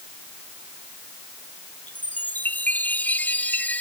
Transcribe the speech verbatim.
(no speech)